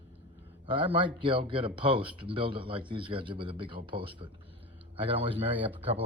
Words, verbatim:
I might, you know, get a post and build it like these guys did with a big old post, but I can always marry up a couple